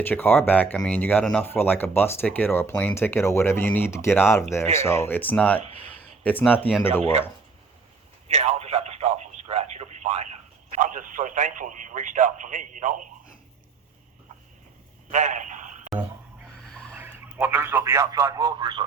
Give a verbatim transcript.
get your car back. I mean, you got enough for like a bus ticket or a plane ticket or whatever you need to get out of there. Yeah. So it's not, it's not the end yeah, of the world. Yeah, I'll just have to start from scratch. It'll be fine. I'm just so thankful you reached out for me, you know? Man. What news of the outside world, Rizzo?